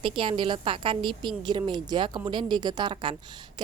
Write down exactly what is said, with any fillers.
yang diletakkan di pinggir meja kemudian digetarkan.